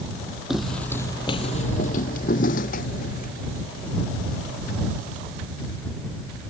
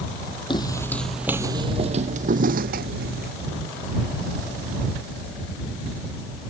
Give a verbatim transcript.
(no speech)